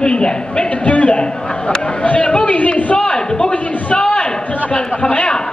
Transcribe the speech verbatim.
that. Meant to do that. So the boogie's inside. The boogie's inside. Just got to come out.